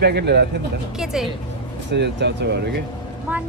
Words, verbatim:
packet রাখেন না কে যে সে চাচা আর কে মান